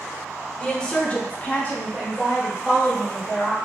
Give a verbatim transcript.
The insurgents, panting with anxiety, followed me with their eyes.